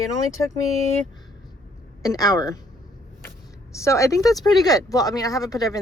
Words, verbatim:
It only took me an hour. So I think that's pretty good. Well, I mean, I haven't put everything